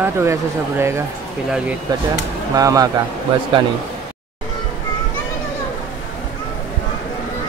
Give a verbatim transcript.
हाँ तो वैसे सब रहेगा। फिलहाल वेट करते हैं मामा का, बस का नहीं।